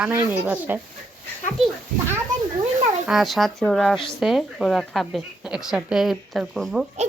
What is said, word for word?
আনাই নেই বাসায়। আর সাথী ওরা আসছে, ওরা খাবে একসাথে ইফতার করবো।